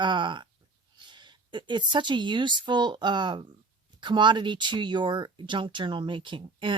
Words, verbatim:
uh, it's such a useful uh, commodity to your junk journal making. And